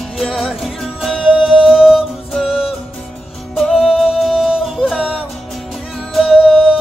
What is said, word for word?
Yeah, he loves us. Oh, how